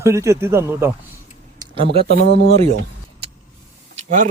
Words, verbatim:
ഒരു ചെത്തി തന്നു കേട്ടോ. നമുക്ക് എത്ര തന്നു എന്നറിയോ?